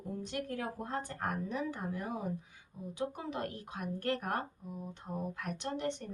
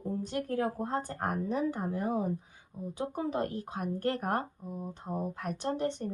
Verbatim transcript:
움직이려고 하지 않는다면 어, 조금 더 이 관계가 어, 더 발전될 수 있는